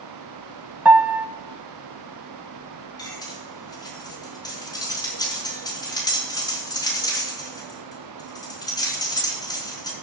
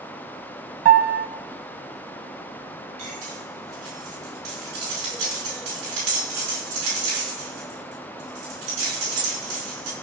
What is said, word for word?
(no speech)